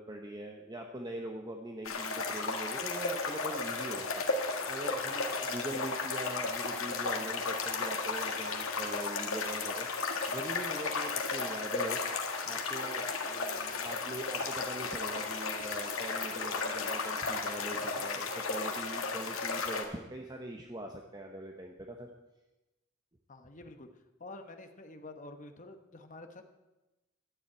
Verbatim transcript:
पड़ रही है या आपको नए लोगों को अपनी नई चीज़ को ट्रेनिंग देनी है, तो ये आपके लिए बहुत ईजी होगा। अगर हम गूगल मीट या जो ऑनलाइन प्लेटफॉर्म की बात करें, ऑनलाइन वीडियो कॉल होगा, जरूरी नहीं है कि सबसे रिलायबल है। आपको आपने आपको पता नहीं चलेगा कि कौन मीटिंग कौन सीख रहा है, नहीं सीख रहा है, उसका क्वालिटी क्वालिटी प्रोडक्शन कई सारे इशू आ सकते हैं आने वाले टाइम पे ना सर। हाँ, ये बिल्कुल। और मैंने इसमें एक बात और कही, तो हमारे साथ